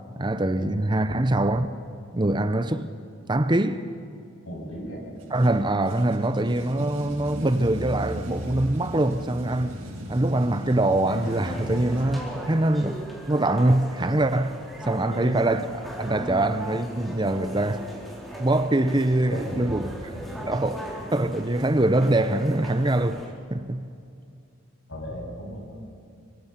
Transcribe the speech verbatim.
À, từ hai tháng sau á, người anh nó xúc tám ký, thân hình à, thân hình nó tự nhiên nó nó bình thường trở lại, bộ cũng nó mất luôn. Xong anh anh lúc anh mặc cái đồ anh đi làm tự nhiên nó thấy nó nó rộng hẳn lên. Xong anh phải phải ra anh ra chợ, anh phải nhờ người ta bóp cái cái lưng quần đó. Tự nhiên thấy người đó đẹp hẳn hẳn ra luôn.